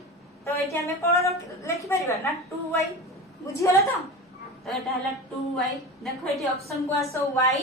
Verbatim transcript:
तो ये आम कौन लिखिपर ना टू वाई बुझीगल तो तो यहाँ टू वाई देख ये ऑप्शन को आस वाई